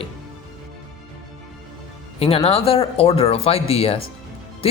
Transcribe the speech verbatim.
In another order of ideas,